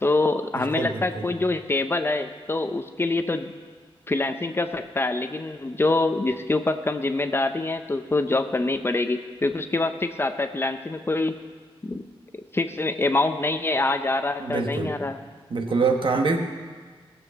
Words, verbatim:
तो हमें बिल्कुल लगता है बिल्कुल। कोई जो स्टेबल है तो उसके लिए तो फ्रीलांसिंग कर सकता है, लेकिन जो जिसके ऊपर कम जिम्मेदारी है तो उसको जॉब करनी ही पड़ेगी, क्योंकि उसके बाद फिक्स आता है। फ्रीलांसिंग में कोई फिक्स अमाउंट नहीं है, आज आ रहा है कल नहीं बिल्कुल आ रहा। बिल्कुल और काम भी